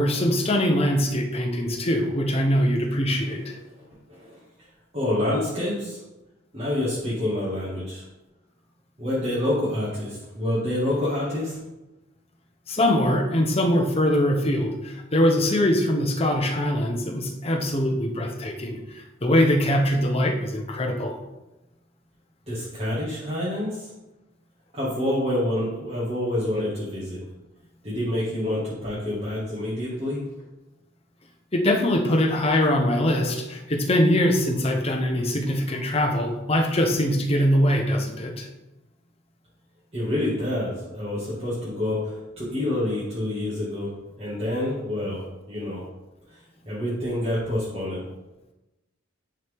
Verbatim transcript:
There's some stunning landscape paintings too, which I know you'd appreciate. Oh, landscapes? Now you're speaking my language. Were they local artists? Were they local artists? Some were, and some were further afield. There was a series from the Scottish Highlands that was absolutely breathtaking. The way they captured the light was incredible. The Scottish Highlands? I've always, want, I've always wanted to visit. Did it make you want to pack your bags immediately? It definitely put it higher on my list. It's been years since I've done any significant travel. Life just seems to get in the way, doesn't it? It really does. I was supposed to go to Italy two years ago, and then, well, you know, everything got postponed.